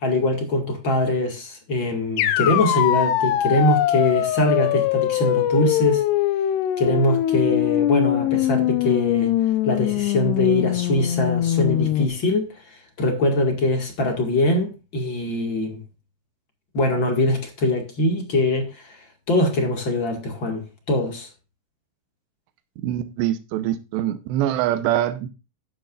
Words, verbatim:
al igual que con tus padres, em, queremos ayudarte, queremos que salgas de esta adicción a los dulces, queremos que, bueno, a pesar de que la decisión de ir a Suiza suene difícil, recuerda de que es para tu bien y, bueno, no olvides que estoy aquí y que todos queremos ayudarte, Juan, todos. Mm, Listo, listo. No, la verdad.